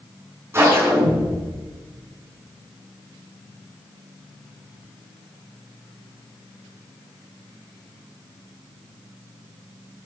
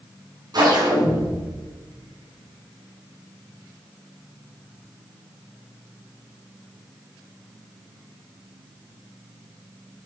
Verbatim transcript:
(no speech)